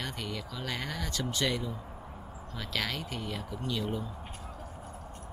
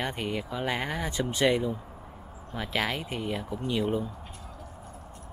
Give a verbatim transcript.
thì có lá sum xê luôn, hoa trái thì cũng nhiều luôn.